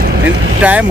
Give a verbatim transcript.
time